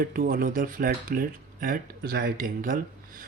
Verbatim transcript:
to another flat plate at right angle.